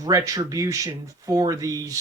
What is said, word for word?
retribution for these